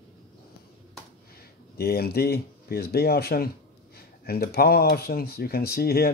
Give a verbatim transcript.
the A M D P S B option, and the power options you can see here.